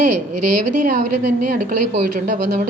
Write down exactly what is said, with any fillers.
രേവതി രാവിലെ തന്നെ അടുക്കളയിൽ പോയിട്ടുണ്ട്. അപ്പോൾ നമ്മുടെ